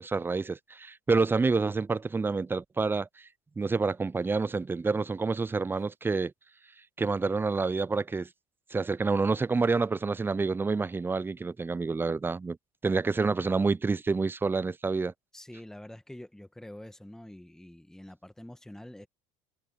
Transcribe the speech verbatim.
nuestras raíces. Pero los amigos hacen parte fundamental para, no sé, para acompañarnos, entendernos. Son como esos hermanos que, que mandaron a la vida para que s- se acerquen a uno. No sé cómo haría una persona sin amigos. No me imagino a alguien que no tenga amigos, la verdad. Me- tendría que ser una persona muy triste y muy sola en esta vida. Sí, la verdad es que yo, yo creo eso, ¿no? Y, y- y en la parte emocional.